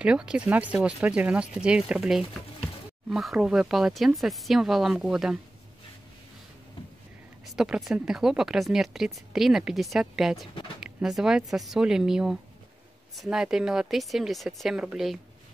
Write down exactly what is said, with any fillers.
Легкий, цена всего сто девяносто девять рублей. Махровые полотенца с символом года. Стопроцентный хлопок, размер тридцать три на пятьдесят пять. Называется Соле Мио. Цена этой милоты семьдесят семь рублей.